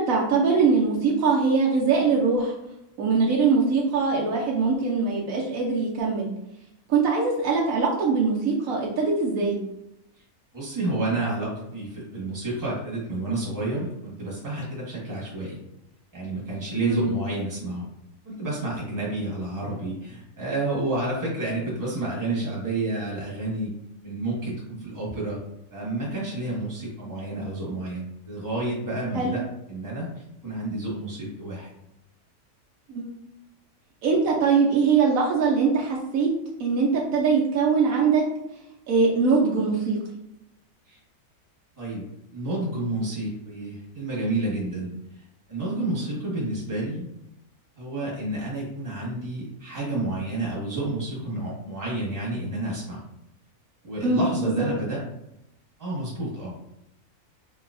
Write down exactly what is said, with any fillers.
تعتبر إن الموسيقى هي غذاء للروح، ومن غير الموسيقى الواحد ممكن ما يبقاش قادر يكمل. كنت عايزة أسألك علاقتك بالموسيقى ابتدت إزاي؟ بُصّي، هو أنا علاقتي في بالموسيقى ابتدت من وأنا صغير، كنت باسمعها كده بشكل عشوائي، يعني ما كانش ليّا ذوق إمم. معيّن أسمعه، كنت باسمع أجنبي على عربي، آآ، وعلى فكرة يعني كنت باسمع أغاني شعبية على أغاني من ممكن تكون في الأوبرا، فما كانش ليّا موسيقى معيّنة أو ذوق معيّن، لغاية بقى ما حلو. بدأت إن أنا يكون عندي ذوق موسيقي واحد. إمم. إمتى طيب إيه هي اللحظة اللي أنت حسيت إن أنت ابتدى يتكوّن عندك آآ نضج موسيقي؟ طيب نضج موسيقي، كلمة جميلة جدًا. النضج الموسيقي بالنسبة لي هو إن أنا يكون عندي حاجة معيّنة أو ذوق موسيقي مع معيّن يعني إن أنا أسمعه، إمم، واللحظة اللي أنا بالضبط. بدأت آه مضبوط آه،